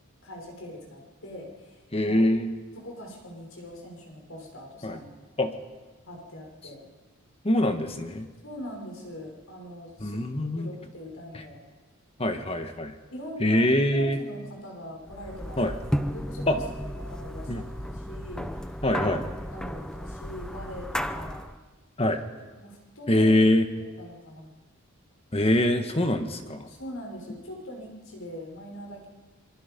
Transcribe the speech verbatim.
会社系列があって、えー、どこかしこ日曜選手のポスターとして貼ってあって、そうなんですね。そうなんです。あの、すごくて歌にも。はいはいはい。いろんなえー、方が来られてます。はい。あ、うん、はいはい。はい。えー、えー、そうなんですか。そうなんです。ちょっとニッチでマイナーだ